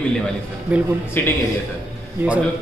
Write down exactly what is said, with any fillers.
मिलने वाली सर, बिल्कुल सिटिंग एरिया सर। और जो